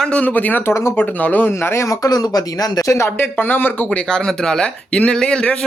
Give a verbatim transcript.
ஆண்டு வந்து பார்த்தீங்கன்னா தொடங்கப்பட்டிருந்தாலும் நிறைய மக்கள் வந்து பார்த்தீங்கன்னா இந்த அப்டேட் பண்ணாமல் இருக்கக்கூடிய காரணத்தினால இந்நிலையில் ரேஷன்